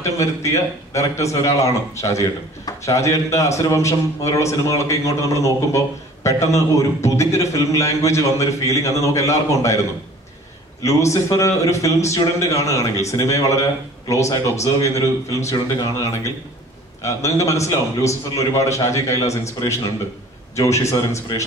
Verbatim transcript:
മാറ്റം വരുത്തിയ ഡയറക്ടേഴ്സ് ഒരാളാണ് ഷാജിയേട്ടൻ. ഷാജിയേട്ടന്റെ അസുരവംശം മുതലുള്ള സിനിമകളൊക്കെ ഇങ്ങോട്ട് നമ്മൾ നോക്കുമ്പോൾ പെട്ടെന്ന് ഒരു പുതിയൊരു ഫിലിം ലാംഗ്വേജ് വന്നൊരു ഫീലിംഗ് അന്ന് നമുക്ക് എല്ലാവർക്കും ഉണ്ടായിരുന്നു. ലൂസിഫർ ഒരു ഫിലിം സ്റ്റുഡന്റ് കാണുകയാണെങ്കിൽ, സിനിമയെ വളരെ ക്ലോസ് ആയിട്ട് ഒബ്സർവ് ചെയ്യുന്നൊരു ഫിലിം സ്റ്റുഡന്റ് കാണുകയാണെങ്കിൽ നിങ്ങൾക്ക് മനസ്സിലാവും ലൂസിഫറിൽ ഒരുപാട് ഷാജി കൈലാസ് ഇൻസ്പിറേഷൻ ഉണ്ട്, ജോഷി സാർ ഇൻസ്പിറേഷൻ